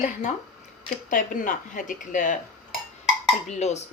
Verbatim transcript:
لهنا كيطيب لنا هذيك البلوز